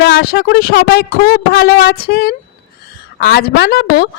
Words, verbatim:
তো আশা করি সবাই খুব ভালো আছেন। আজ বানাবো